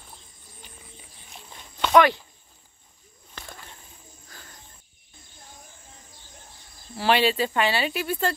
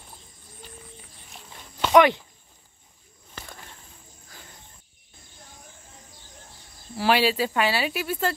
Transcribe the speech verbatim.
Ôi, मैले चाहिँ फाइनली टिपिसकेँ।